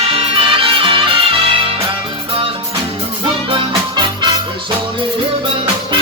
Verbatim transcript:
(no speech)